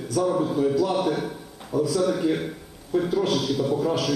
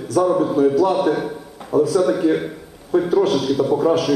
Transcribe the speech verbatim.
заробітної плати, але все-таки хоч трошечки та покращує